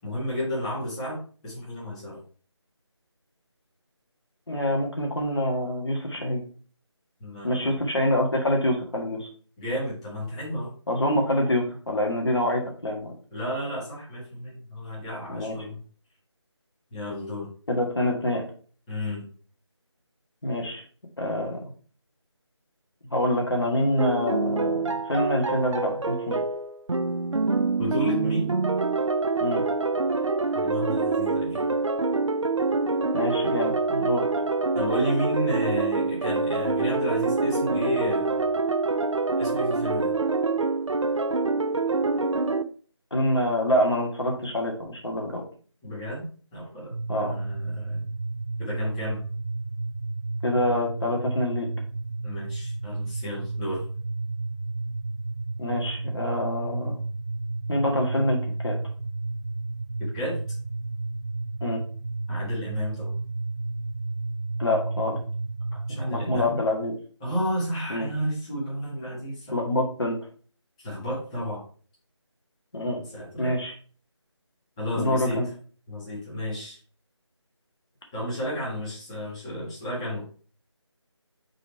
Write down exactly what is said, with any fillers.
مهم جدا لعمرو سعد اسمه حين ميسرة. ممكن يكون يوسف شاهين. مش يوسف شاهين، قصدي خالد يوسف. خالد يوسف جامد. طب ما انت حلو اهو. اظن خالد يوسف، ولا ان دي نوعيه افلام؟ لا لا لا صح مية في المية. هو جه على شويه. يلا دور كده اتنين اتنين. امم ماشي. أه... هقول لك انا مين. آه، فيلم الفيل الازرق بطولة مين؟ بطولة مين؟ مم. محمد عزيز أكيد. ماشي جامد. دور. طب قول لي مين آه، كان آه، كريم عبد العزيز اسمه ايه؟ آه، اسمه ايه في الفيلم ده؟ فيلم لا ما انا متفرجتش عليه فمش هقدر اجاوب. بجد؟ لا خلاص. اه آه، كده كام كام؟ كده تلاتة اتنين ليك. ماشي خلاص يلا دور. ماشي. آه... مين بطل فيلم الكيت كات؟ كيت كات؟ مم. عادل إمام طبعا. لا خالص. مش عادل محمود إمام. عبد العزيز. اه صح يا مم. نهار اسود، محمود عبد العزيز صح. لخبطت انت. اتلخبطت طبعا. مم. ساتر يا رب. ماشي. خلاص دورك بسيط. انت. بسيط ماشي. طب مش هسألك عنه، مش مش مش هسألك عنه.